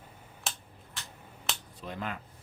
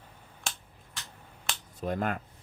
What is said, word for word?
สวยมาก